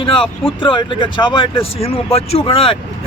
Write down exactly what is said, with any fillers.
ના પુત્ર એટલે કે છાવા એટલે સિંહનું બચ્ચું ગણાય